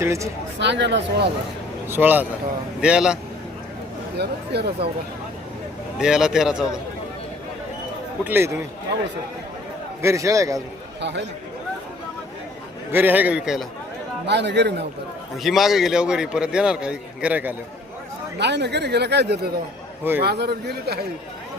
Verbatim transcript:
शेळीची सांगायला सोळा हजार सोळा हजार द्यायला तेरा चौदा द्यायला तेरा चौदा कुठले तुम्ही घरी शेळ्या आहे का अजून आहे ना घरी आहे का विकायला नाही ना घरी नव्हतं ही मागे गेल्यावर घरी परत देणार का गिरायक आल्यावर नाही ना घरी गेलं काय देत होय बाजारात गेले तर आहे